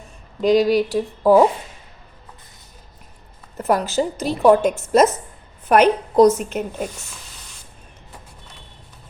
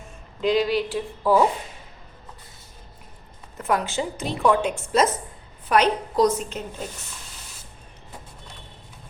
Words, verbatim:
derivative of the function three cot x plus five cosecant x.